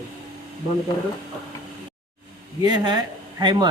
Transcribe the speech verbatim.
बंद कर दो। ये है हैमर।